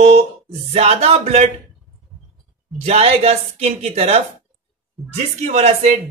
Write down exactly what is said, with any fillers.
तो ज्यादा ब्लड जाएगा स्किन की तरफ, जिसकी वजह से